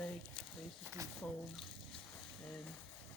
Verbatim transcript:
leg basically foam, and